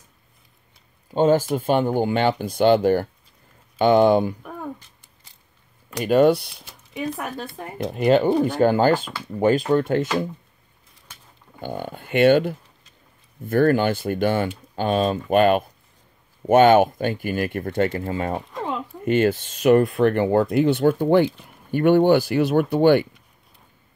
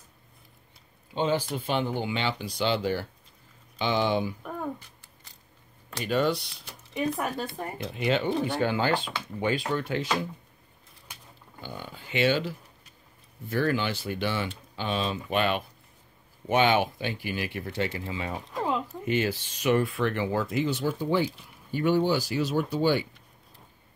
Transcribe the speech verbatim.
Oh, that's to find the little map inside there. Um, oh. He does. Inside this thing? Yeah. He ha ooh, he's got a nice waist rotation. Uh, head. Very nicely done. Um, wow. Wow. Thank you, Nikki, for taking him out. You're welcome. He is so friggin' worth it. He was worth the wait. He really was. He was worth the wait.